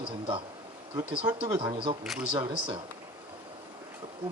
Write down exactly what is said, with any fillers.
된다. 그렇게 설득을 당해서 공부를 시작을 했어요.